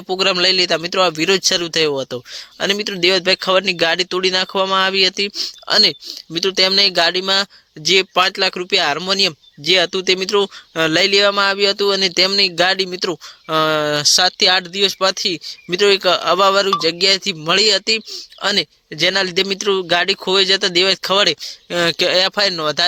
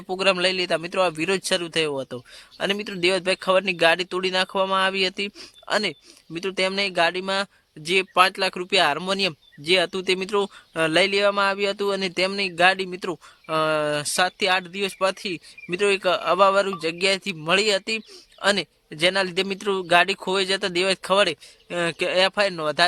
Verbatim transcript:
programme લઈ લીધા મિત્રો આ વિરોધ શરૂ થયો હતો અને મિત્રો દેવતભાઈ ખવરની ગાડી તોડી નાખવામાં આવી હતી અને મિત્રો તેમને ગાડીમાં જે પાંચ લાખ રૂપિયા હાર્મોનિયમ જે હતું તે મિત્રો લઈ લેવામાં આવ્યું હતું અને તેમની ગાડી મિત્રો સાત થી આઠ દિવસ પછી મિત્રો એક અવાવાળું જગ્યાએથી મળી હતી અને જેના લીધે મિત્રો ગાડી ખોવાઈ જતા દેવતભાઈ ખવરે એફઆઈઆર નોંધાઈ